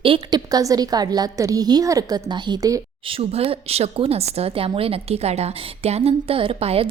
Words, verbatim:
एक टिपका जरी काढला तरीही हरकत नाही, ते शुभ शकून असतं, त्यामुळे नक्की काढा. त्यानंतर पायात